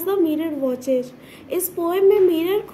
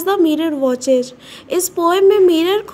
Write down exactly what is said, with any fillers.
The mirror watches. इस poem में mirror